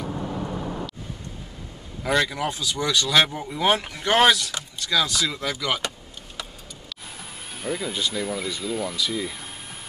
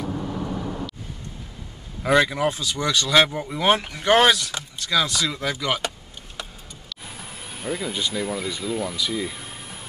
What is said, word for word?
I reckon Officeworks will have what we want. And guys, let's go and see what they've got. I reckon I just need one of these little ones here.